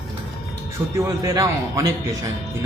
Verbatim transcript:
সত্যি বলতে এরা অনেক টেস্ট হয়।